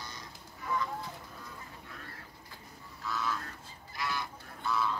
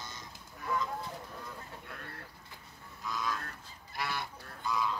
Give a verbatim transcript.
Ah.